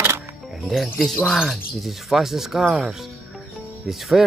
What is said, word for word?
And then this one, this is fastest cars. This very